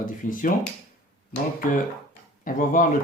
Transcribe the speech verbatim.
la définition. Donc, euh, on va voir le